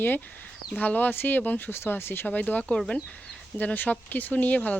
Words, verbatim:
নিয়ে ভালো আছি এবং সুস্থ আছি। সবাই দোয়া করবেন যেন সব কিছু নিয়ে ভালো